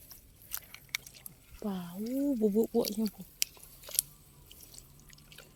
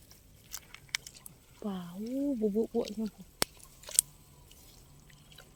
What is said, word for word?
ป่าอู้บุบุบุยัง